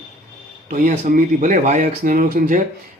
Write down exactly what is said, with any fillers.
તો અહીંયા સમમિતિ ભલે વાય અક્ષ નાનું અક્ષન છે